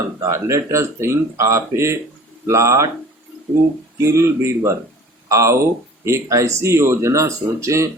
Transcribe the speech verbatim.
Let us think of a plot to kill Birbal. आओ एक ऐसी योजना सोचें